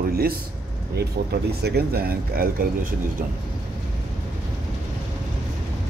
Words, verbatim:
Release. Wait for thirty seconds and L calibration is done.